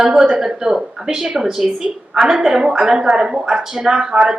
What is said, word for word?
గంగోదకంతో అభిషేకము చేసి అనంతరము అలంకారము అర్చన హారతి